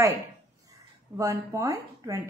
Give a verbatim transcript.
one point two